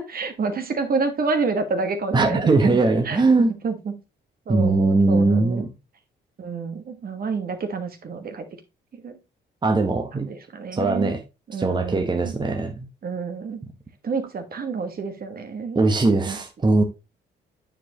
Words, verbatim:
私が普段不真面目だっただけかもしれない。いやいやいや。そうそうそうなんです。うん、ワインだけ楽しく飲んで帰ってきてっていうあ、でも、感じですかね。それはね、貴重な経験ですね。うん。ドイツはパンが美味しいですよね。美味しいです。うん